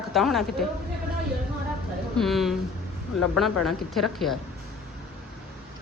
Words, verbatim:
ਰੱਖਤਾ ਹੋਣਾ ਕਿਤੇ ਹੂੰ ਲੱਭਣਾ ਪੈਣਾ ਕਿੱਥੇ ਰੱਖਿਆ